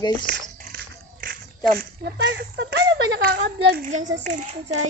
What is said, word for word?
Guys. Jump. Na, pa paano ba nakaka-vlog yan sa cellphone sa